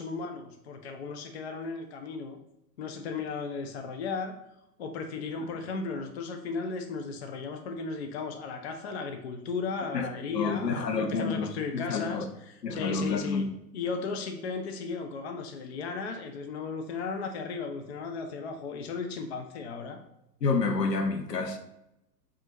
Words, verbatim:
humanos porque algunos se quedaron en el camino, no se terminaron de desarrollar, o prefirieron, por ejemplo, nosotros al final nos desarrollamos porque nos dedicamos a la caza, a la agricultura, a la ganadería, empezamos a construir casas, sí, sí, sí, y otros simplemente siguieron colgándose de lianas, entonces no evolucionaron hacia arriba, evolucionaron hacia abajo, y son el chimpancé ahora. Yo me voy a mi casa.